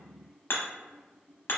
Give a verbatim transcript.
(no speech)